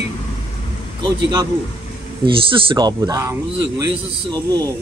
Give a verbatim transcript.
高级干部。你是石膏部的啊？我认为是石膏部。